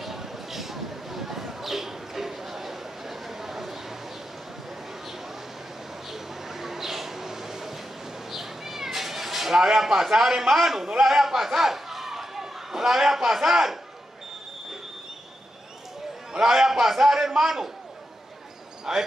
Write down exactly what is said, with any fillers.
No la vea pasar, hermano, no la vea pasar. No la vea pasar. No la vea pasar, hermano.